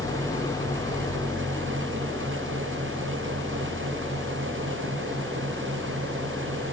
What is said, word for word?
(no speech)